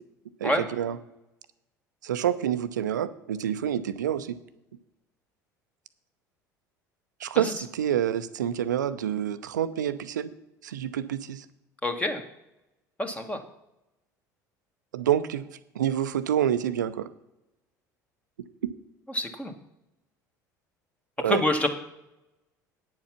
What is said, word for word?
avec la Ouais. caméra. Sachant que niveau caméra, le téléphone il était bien aussi. Je crois Ah que c c'était, heu, c'était une caméra de trente mégapixels, si je dis pas de bêtises. OK. Ah sympa. Donc niveau photo, on était bien, quoi. Oh c'est cool. Après moi Ouais. je t'av